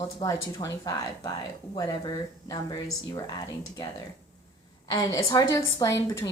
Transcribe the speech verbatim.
multiply two hundred twenty-five by whatever numbers you were adding together. And it's hard to explain between